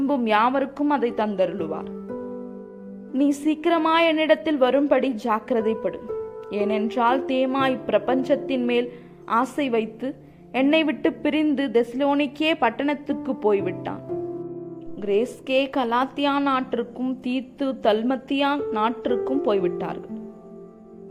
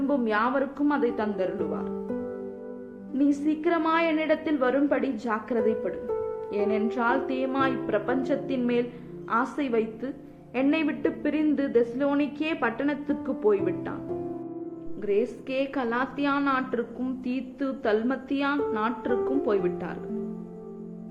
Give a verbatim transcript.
விரும்பும் யாவருக்கும் அதை தந்தருளுவார். நீ சீக்கிரமாய் என்னிடத்தில் வரும்படி ஜாக்கிரதைப்படும். ஏனென்றால் தேமா இப்பிரபஞ்சத்தின் மேல் ஆசை வைத்து என்னை விட்டு பிரிந்து தெசலோனிக்கே பட்டணத்துக்கு போய்விட்டான். கிரேஸ்கே கலாத்தியா நாட்டிற்கும் தீத்து தல்மத்தியா நாட்டிற்கும் போய்விட்டார்கள்.